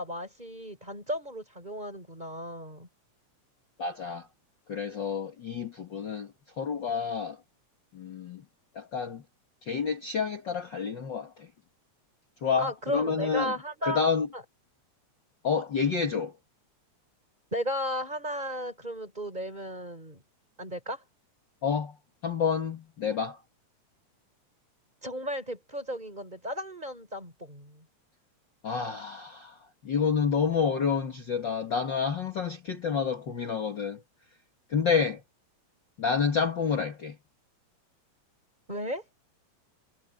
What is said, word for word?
맛이 단점으로 작용하는구나. 맞아. 그래서 이 부분은 서로가 음, 약간 개인의 취향에 따라 갈리는 것 같아. 아, 좋아. 그럼 내가 그러면은 그 하나, 다음 어 얘기해줘. 내가 하나 그러면 또 내면 안 될까? 어 한번 내봐. 정말 대표적인 건데 짜장면 짬뽕. 아 이거는 너무 어려운 주제다. 나는 항상 시킬 때마다 고민하거든. 근데 나는 짬뽕을 할게. 왜?